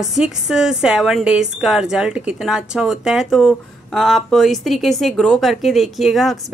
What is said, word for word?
Six seven days का result कितना अच्छा होता है। तो आप इस तरीके से ग्रो करके देखिएगा।